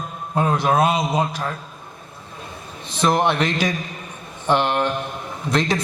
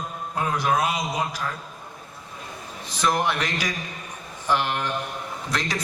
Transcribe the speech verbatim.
when it was around one time. So I waited, uh, waited